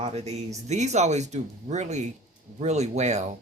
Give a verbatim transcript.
out of these. These always do really, really well.